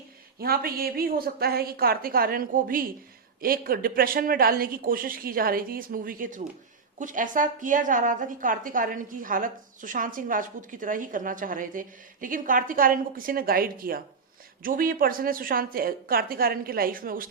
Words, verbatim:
यहाँ पे ये भी हो सकता है कि कार्तिक आर्यन को भी एक डिप्रेशन में डालने की कोशिश की जा रही थी इस मूवी के थ्रू। कुछ ऐसा किया जा रहा था कि कार्तिक आर्यन की हालत सुशांत सिंह राजपूत की तरह ही करना चाह रहे थे, लेकिन कार्तिक आर्यन को किसी ने गाइड किया। जो भी ये पर्सन है सुशांत कार्तिक आर्यन की लाइफ में, उस